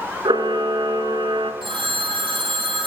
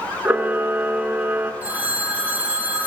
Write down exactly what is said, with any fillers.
(no speech)